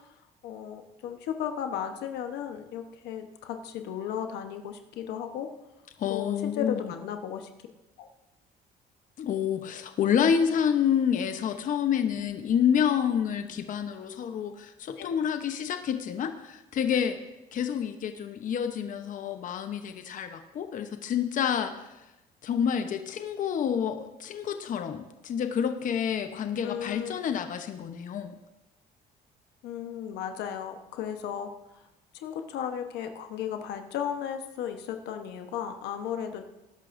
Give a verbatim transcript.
어 좀 휴가가 맞으면은 이렇게 같이 놀러 다니고 싶기도 하고 또 실제로도 어. 만나보고 싶기도 하고. 어 온라인상에서 처음에는 익명을 기반으로 서로 네. 소통을 하기 시작했지만 되게 계속 이게 좀 이어지면서 마음이 되게 잘 맞고 그래서 진짜 정말 이제 친구 친구처럼 진짜 그렇게 관계가 음. 발전해 나가신 거네요. 음 맞아요. 그래서 친구처럼 이렇게 관계가 발전할 수 있었던 이유가 아무래도